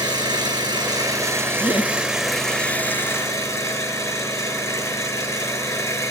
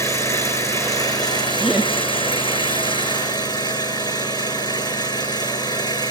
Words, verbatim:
(no speech)